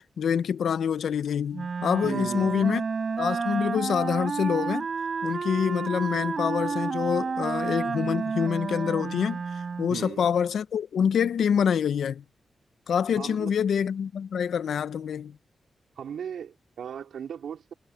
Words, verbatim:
जो इनकी पुरानी वो चली थी। अब इस मूवी में लास्ट में बिल्कुल साधारण से लोग हैं, उनकी मतलब मैन पावर्स हैं जो अ, एक ह्यूमन ह्यूमन के अंदर होती हैं, वो सब हम्म। पावर्स हैं, तो उनकी एक टीम बनाई गई है। काफी हाँ अच्छी मूवी मतलब है, देखने का ट्राई करना है यार तुम भी। हमने थंडरबोल्ट्स